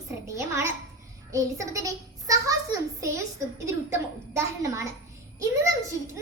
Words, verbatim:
ശ്രദ്ധേയമാണ്. എലിസബത്തിന്റെ സാഹസവും സേവനവും ഇതിന് ഉത്തമ ഉദാഹരണമാണ്. ഇന്ന് നാം ജീവിക്കുന്ന